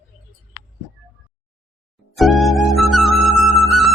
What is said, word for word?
(no speech)